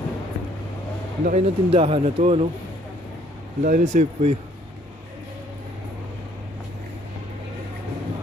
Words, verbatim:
Laki ng tindahan na to, no? Laki ng Safeway.